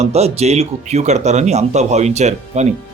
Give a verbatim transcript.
అంతా జైలుకు క్యూ కడతారని అంతా భావించారు. కానీ